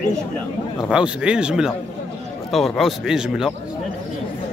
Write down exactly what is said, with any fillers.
أربعة وسبعين جملة، عطاو أربعة وسبعين جملة.